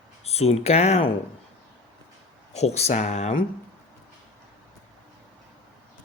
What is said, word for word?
ศูนย์ เก้า หก สาม